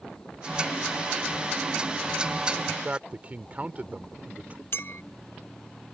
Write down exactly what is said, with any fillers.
In fact, the king counted them.